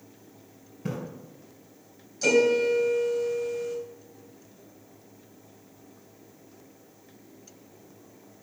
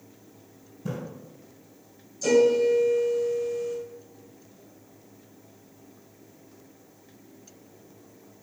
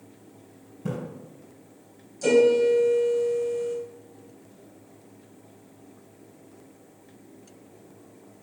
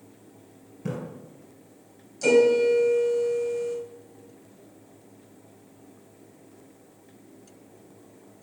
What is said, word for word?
(no speech)